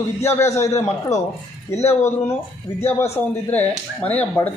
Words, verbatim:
ವಿದ್ಯಾಭ್ಯಾಸ ಇದ್ದರೆ ಮಕ್ಕಳು ಎಲ್ಲೇ ಹೋದ್ರೂ ವಿದ್ಯಾಭ್ಯಾಸ ಹೊಂದಿದ್ರೆ ಮನೆಯ ಬಡ